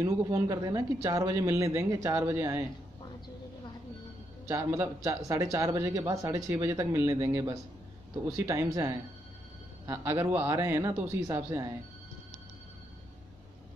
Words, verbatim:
इन्हों को फ़ोन कर देना कि चार बजे मिलने देंगे, चार बजे आए। पाँच बजे के बाद मिलने, चार मतलब चा, साढ़े चार बजे के बाद साढ़े छः बजे तक मिलने देंगे बस, तो उसी टाइम से आएँ। हाँ, अगर वो आ रहे हैं ना तो उसी हिसाब से आएँ।